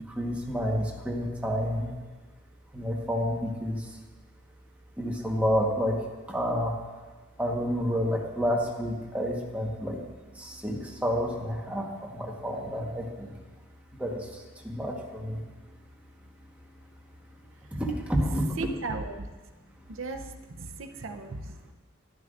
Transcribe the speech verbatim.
decrease my screen time on my phone because it is a lot. Like uh, I remember like last week I spent like six hours and a half on my phone, and I think that is too much for me. Six hours. Just six hours.